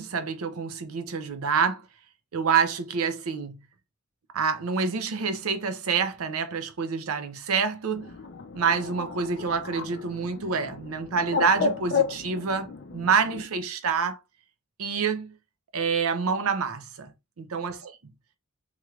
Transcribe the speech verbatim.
saber que eu consegui te ajudar. Eu acho que, assim, a não existe receita certa, né, para as coisas darem certo, mas uma coisa que eu acredito muito é mentalidade positiva, manifestar e, eh, mão na massa. Então, assim